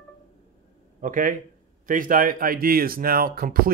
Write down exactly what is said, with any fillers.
Okay, Face I D is now complete.